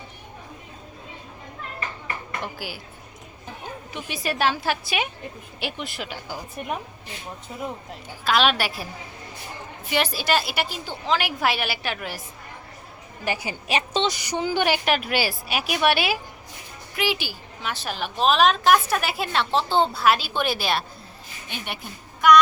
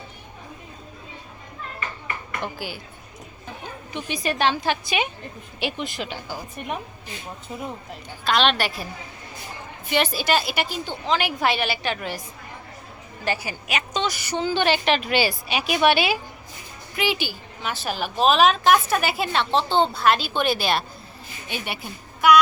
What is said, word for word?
ওকে, two পিসের দাম থাকছে একুশশো টাকা। ছিলাম এই বছরও তাই। কালার দেখেন ফিয়ার্স, এটা এটা কিন্তু অনেক ভাইরাল একটা ড্রেস। দেখেন এত সুন্দর একটা ড্রেস, একেবারে প্রিটি মাশাআল্লাহ। গলার কাজটা দেখেন না কত ভারী করে দেয়া, এই দেখেন